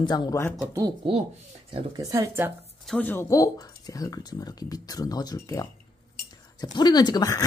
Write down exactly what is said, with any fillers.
장으로 할 것도 없고, 자, 이렇게 살짝 쳐주고, 이제 흙을 좀 이렇게 밑으로 넣어줄게요. 자, 뿌리는 지금